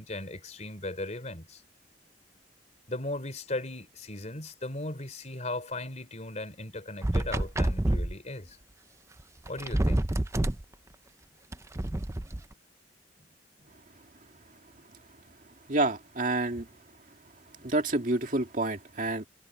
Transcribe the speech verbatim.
and extreme weather events. The more we study seasons, the more we see how finely tuned and interconnected our planet really is. What do you think? Yeah, and that's a beautiful point. And